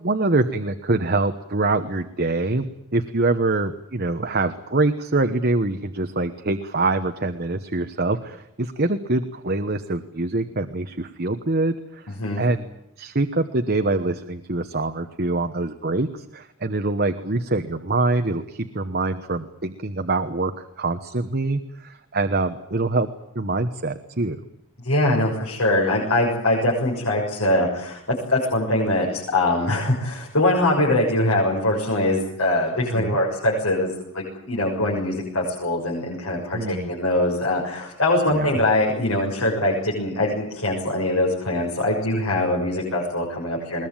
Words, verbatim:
One other thing that could help throughout your day, if you ever, you know, have breaks throughout your day where you can just like take five or ten minutes for yourself, is get a good playlist of music that makes you feel good Mhm. and shake up the day by listening to a song or two on those breaks. And it'll like reset your mind. It'll keep your mind from thinking about work constantly. And um, it'll help your mindset too. Yeah, no, for sure. I, I've I've definitely tried to. That's that's one thing that um, the one hobby that I do have, unfortunately, is uh, becoming more expensive. Is like you know going to music festivals and, and kind of partaking in those. Uh, that was one thing Yeah. that I you know ensured that I didn't I didn't cancel any of those plans. So I do have a music festival coming up here in a